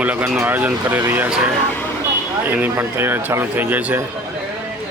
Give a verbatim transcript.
લગ્નનું આયોજન કરી રહ્યા છે, એની પણ તૈયારી ચાલુ થઈ ગઈ છે.